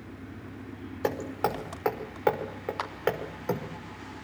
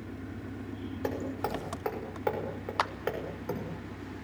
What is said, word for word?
(no speech)